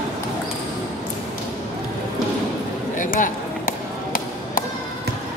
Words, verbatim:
Baiklah.